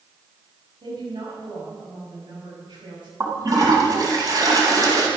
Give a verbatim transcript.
They do not belong among the numbered trail types.